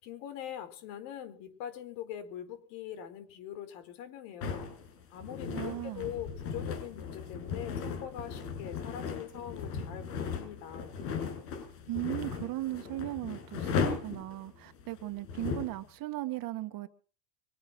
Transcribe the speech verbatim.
빈곤의 악순환은 밑 빠진 독에 물 붓기라는 비유로 자주 설명해요. 아무리 아, 노력해도 구조적인 문제 때문에 효과가 쉽게 사라지는 상황을 잘 보여줍니다. 음, 그런 설명을 또 쓰는구나. 내가 오늘 빈곤의 악순환이라는 거에